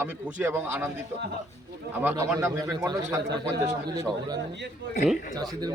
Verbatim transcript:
আমি খুশি এবং আনন্দিত। আমার আমার নাম বিপিন মণ্ডল, শান্তিপুর পঞ্চায়েত সমিতির সভাপতি।